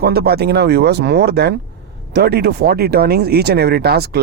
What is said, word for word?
வந்து பார்த்தீங்கன்னா viewers more than thirty to forty turnings each and every task